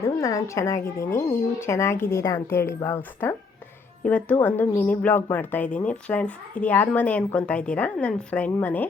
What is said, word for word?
ನಾನು ಚೆನ್ನಾಗಿದ್ದೀನಿ, ನೀವು ಚೆನ್ನಾಗಿದ್ದೀರಾ ಅಂತೇಳಿ ಭಾವಿಸ್ತಾ ಇವತ್ತು ಒಂದು ಮಿನಿ ಬ್ಲಾಗ್ ಮಾಡ್ತಾಯಿದ್ದೀನಿ ಫ್ರೆಂಡ್ಸ್. ಇದು ಯಾರ ಮನೆ ಅಂದ್ಕೊತಾ ಇದ್ದೀರಾ? ನನ್ನ ಫ್ರೆಂಡ್ ಮನೆ.